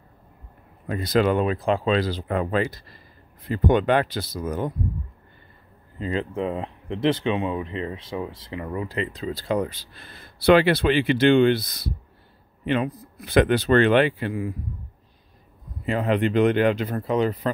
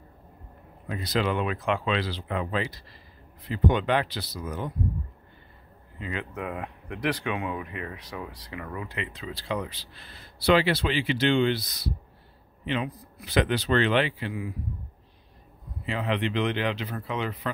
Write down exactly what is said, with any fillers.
Like I said, all the way clockwise is uh, white. If you pull it back just a little, you get the, the disco mode here, so it's going to rotate through its colors. So I guess what you could do is, you know, set this where you like and, you know, have the ability to have different color front